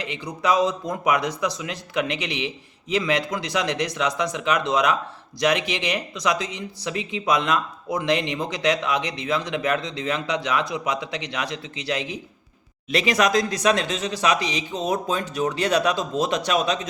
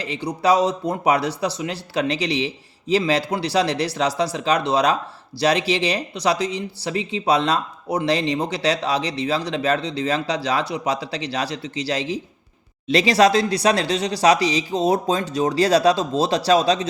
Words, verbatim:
एकरूपता और पूर्ण पारदर्शिता सुनिश्चित करने के लिए ये महत्वपूर्ण दिशा निर्देश राजस्थान सरकार द्वारा जारी किए गए हैं। तो साथियों, इन सभी की पालना और नए नियमों के तहत आगे दिव्यांगजन अभ्यर्थियों दिव्यांगता जांच और पात्रता की जांच हेतु की जाएगी। लेकिन साथियों, इन दिशा निर्देशों के साथ ही एक और पॉइंट जोड़ दिया जाता तो बहुत अच्छा होता कि